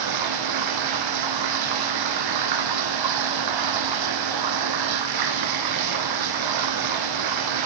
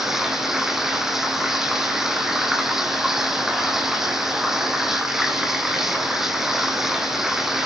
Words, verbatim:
(no speech)